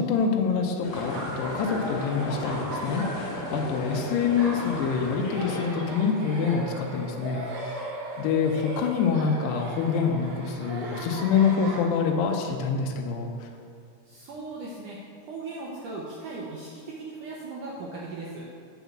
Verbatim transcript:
元の友達とかあと家族と電話したりですね、あと エスエヌエス でやり取りするときに方言を使ってますね。で、他にもなんか方言を残すおすすめの方法があれば知りたいんですけど。そうですね。方言を使う機会を意識的に増やすのが効果的です。